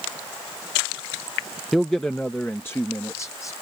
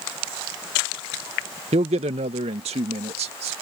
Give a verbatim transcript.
He'll get another in two minutes.